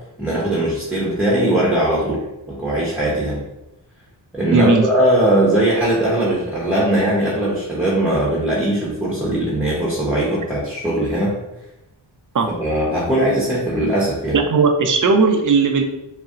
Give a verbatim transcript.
ان انا اخد الماجستير بتاعي وارجع على طول واعيش حياتي هنا. انما جميل. بقى زي حالة اغلب اغلبنا، يعني اغلب الشباب ما بنلاقيش الفرصة دي لان هي فرصة ضعيفة بتاعت الشغل هنا. اه. فهكون عايز اسافر للاسف لا، يعني. هو الشغل اللي